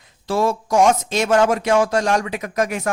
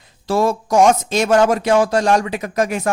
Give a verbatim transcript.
तो cos A बराबर क्या होता है लाल बटे कक्का के हिसाब